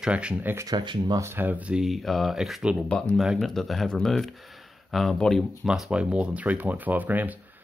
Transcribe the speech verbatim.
Traction, X-Traction must have the uh, extra little button magnet that they have removed. Uh, body must weigh more than three point five grams.